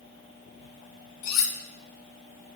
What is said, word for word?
(no speech)